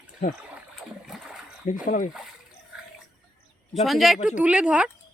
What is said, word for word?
সঞ্জয় একটু তুলে ধর।